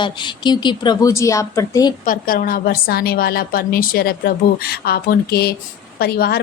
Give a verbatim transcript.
क्योंकि प्रभु जी आप प्रत्येक पर करुणा बरसाने वाला परमेश्वर है। प्रभु आप उनके परिवार